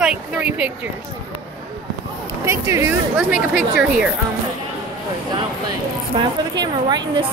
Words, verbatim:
Like three pictures. Picture, dude. Let's make a picture here. Um, Smile for the camera right in this